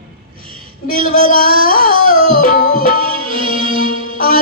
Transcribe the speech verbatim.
दिलबरा